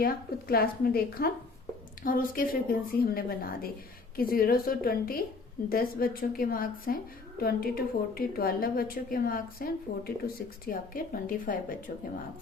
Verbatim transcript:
या उस क्लास में देखा और उसकी फ्रीक्वेंसी हमने बना दी कि जीरो से ट्वेंटी दस बच्चों के मार्क्स हैं, ट्वेंटी टू फोर्टी ट्वेल्व बच्चों के मार्क्स हैं, फोर्टी टू सिक्सटी आपके ट्वेंटी फाइव बच्चों के मार्क्स